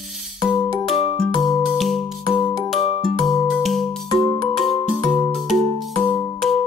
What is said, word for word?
(no speech)